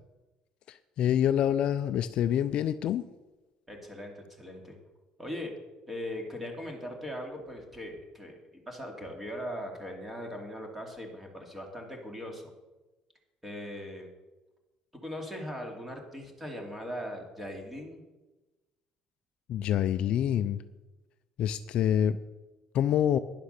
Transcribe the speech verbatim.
Hey, hola, hola, este, bien, bien, ¿y tú? Excelente, excelente. Oye, eh, quería comentarte algo pues que, que vi pasar, que vi ahora que venía de camino a la casa y pues me pareció bastante curioso. Eh, ¿Tú conoces a alguna artista llamada Yailin? Yailin, este, ¿cómo?